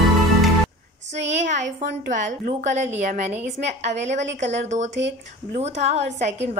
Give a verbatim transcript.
सो so, ये iPhone twelve blue colour लिया मैंने। इसमें अवेलेबल ही कलर दो थे, ब्लू था और सेकंड